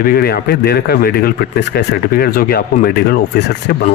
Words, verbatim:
certificate यहाँ पे दे रखा है मेडिकल फिटनेस का सर्टिफिकेट, जो कि आपको मेडिकल ऑफिसर से बनवा